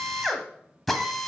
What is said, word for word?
(no speech)